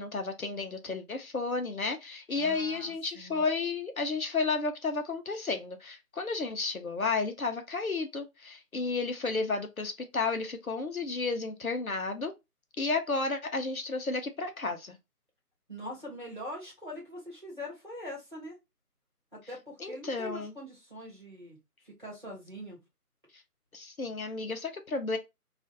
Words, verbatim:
não estava atendendo o telefone, né. E aí a Ah, gente sim. foi a gente foi lá ver o que estava acontecendo. Quando a gente chegou lá, ele estava caído, e ele foi levado para o hospital, ele ficou onze dias internado, e agora a gente trouxe ele aqui para casa. Nossa, a melhor escolha que vocês fizeram foi essa, né? Até porque ele não tem mais Então, condições de ficar sozinho. sim, amiga, só que o problema